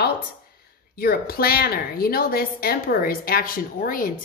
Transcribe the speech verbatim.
out. You're a planner. You know this Emperor is action oriented.